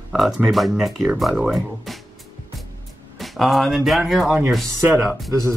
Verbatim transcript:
Uh, it's made by Netgear, by the way. Uh, and then down here on your setup, this is